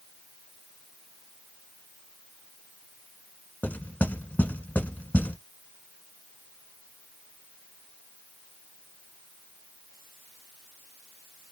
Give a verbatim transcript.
(no speech)